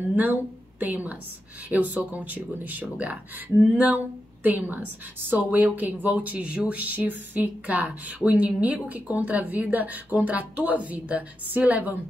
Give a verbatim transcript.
Não temas, eu sou contigo neste lugar. Não temas, sou eu quem vou te justificar. O inimigo que contra a vida, contra a tua vida, se levantar,